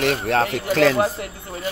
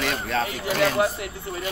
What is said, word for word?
We have to cleanse.